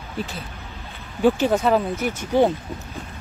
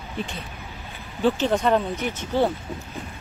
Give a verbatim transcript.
이렇게 몇 개가 살았는지 지금